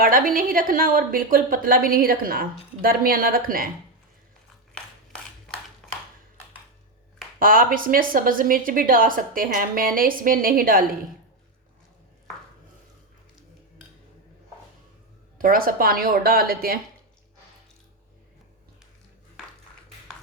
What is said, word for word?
गाढ़ा भी नहीं रखना और बिल्कुल पतला भी नहीं रखना, दरमियाना रखना है। आप इसमें सब्ज मिर्च भी डाल सकते हैं, मैंने इसमें नहीं डाली। थोड़ा सा पानी और डाल लेते हैं।